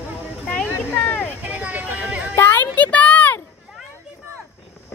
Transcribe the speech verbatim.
time keeper time keeper